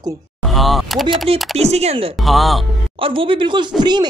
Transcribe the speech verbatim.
को। हाँ। वो भी अपने पीसी के अंदर। हाँ। और वो भी बिल्कुल फ्री में।